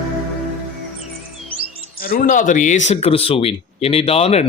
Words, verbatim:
அருள்நாதர் இயேசு கிறிஸ்துவின் இனிதான